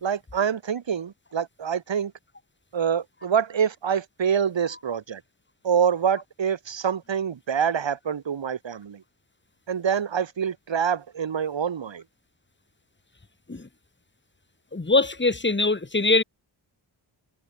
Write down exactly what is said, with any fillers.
Like I am thinking, like I think, uh, what if I fail this project, or what if something bad happened to my family, and then I feel trapped in my own mind. Worst case scenario, scenario